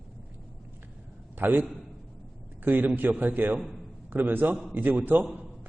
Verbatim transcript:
다윗 그 이름 기억할게요. 그러면서 이제부터